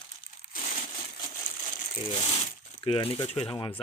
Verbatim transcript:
เกลือเกลือนี่ก็ช่วยทำความสะอาด